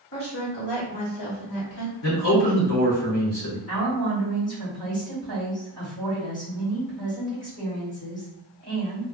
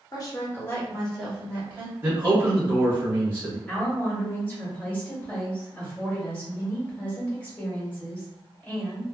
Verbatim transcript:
first recollect myself in that Then country. open the door for me to see. Our wanderings from place to place afforded us many pleasant experiences, and